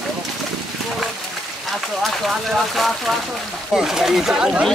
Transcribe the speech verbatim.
Aso, aso, aso, aso, aso, aso.